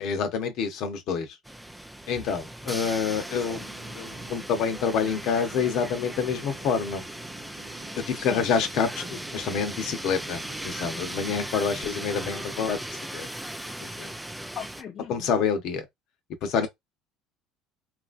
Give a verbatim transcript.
É exatamente isso, somos dois. Então, hã, eu eu como também trabalho em casa, é exatamente da mesma forma. Eu tive que arranjar escapes, mas também ando de bicicleta, então eu de manhã acordo às seis e meia da manhã para andar de bicicleta, para começar bem o dia. E passar